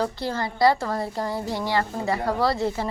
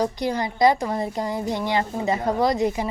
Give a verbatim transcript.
লক্ষ্মীর ভাঁড়টা তোমাদেরকে আমি ভেঙে এখন দেখাবো যে এখানে